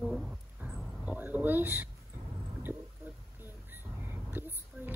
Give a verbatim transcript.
always do good things. Please forgive